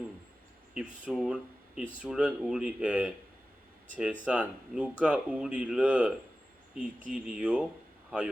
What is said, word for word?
입술, 입술은 우리의 재산. 누가 우리를 이기려 하여